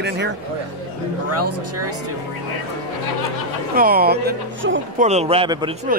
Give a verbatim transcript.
in here? Oh, yeah. Morels and cherries, too. Oh, so poor little rabbit, but it's really